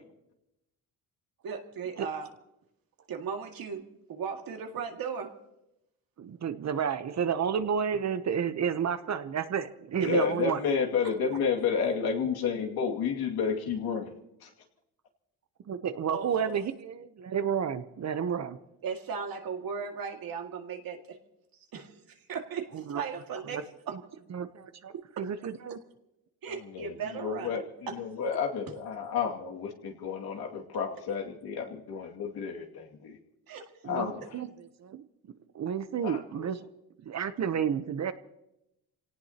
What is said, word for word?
The, uh, the moment you walk through the front door. The, the right. So the only boy is, is, is my son. That's it. He's yeah, the only that one. Man better, that man better act like Usain Bolt. He just better keep running. Well, whoever he is, let him run. Let him run. That sounds like a word right there. I'm gonna make that title for next month. You better you know run. What, you know what? I've been. I, I don't know what's been going on. I've been prophesying today. I've been doing a little bit of everything, dude. I don't know. Let me see. Bishop activated today.